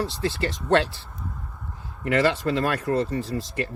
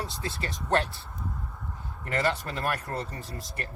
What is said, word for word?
Once this gets wet, you know, that's when the microorganisms get